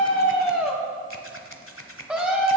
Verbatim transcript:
(no speech)